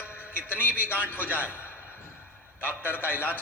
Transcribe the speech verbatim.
कितनी भी गांठ हो जाए, डॉक्टर का इलाज